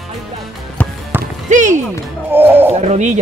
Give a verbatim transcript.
¡Sí! La rodilla.